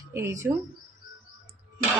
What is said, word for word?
এই যে